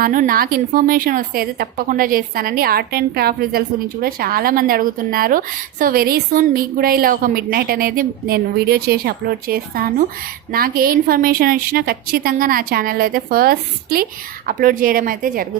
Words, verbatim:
నాకు ఇన్ఫర్మేషన్ వస్తే అయితే తప్పకుండా చేస్తానండి. ఆర్ట్ అండ్ క్రాఫ్ట్ రిజల్ట్స్ గురించి కూడా చాలామంది అడుగుతున్నారు. సో వెరీ సూన్ మీకు కూడా ఇలా ఒక మిడ్ నైట్ అనేది నేను వీడియో చేసి అప్లోడ్ చేస్తాను. నాకు ఏ ఇన్ఫర్మేషన్ వచ్చినా ఖచ్చితంగా నా ఛానల్లో అయితే ఫస్ట్లీ అప్లోడ్ చేయడం అయితే జరుగుతుంది.